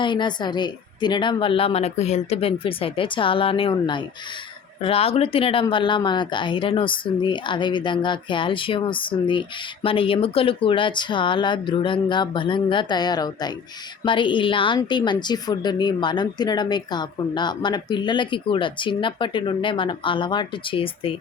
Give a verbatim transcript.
అయినా సరే తినడం వల్ల మనకు హెల్త్ బెనిఫిట్స్ అయితే చాలానే ఉన్నాయి. రాగులు తినడం వల్ల మనకు ఐరన్ వస్తుంది, అదేవిధంగా కాల్షియం వస్తుంది. మన ఎముకలు కూడా చాలా దృఢంగా బలంగా తయారవుతాయి. మరి ఇలాంటి మంచి ఫుడ్ని మనం తినడమే కాకుండా మన పిల్లలకి కూడా చిన్నప్పటి నుండే మనం అలవాటు చేస్తే